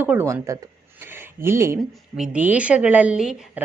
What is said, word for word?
ಕೊಳ್ಳುವಂಥದ್ದು. ಇಲ್ಲಿ ವಿದೇಶಗಳಲ್ಲಿ